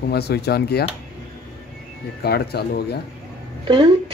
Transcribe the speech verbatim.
मैं switch on किया, ये कार्ड चालू हो गया।